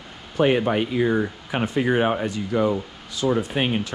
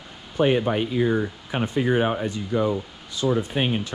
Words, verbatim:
play it by ear, kind of figure it out as you go sort of thing in